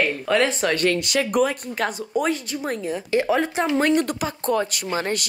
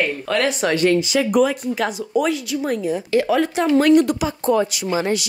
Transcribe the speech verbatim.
Olha só, gente, chegou aqui em casa hoje de manhã. E olha o tamanho do pacote, mano. É